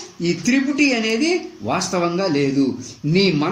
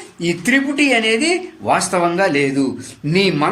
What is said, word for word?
ఈ త్రిపుటి అనేది వాస్తవంగా లేదు. నీ